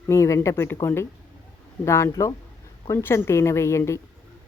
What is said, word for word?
మీ వెంట పెట్టుకోండి. దాంట్లో కొంచెం తేనె వేయండి.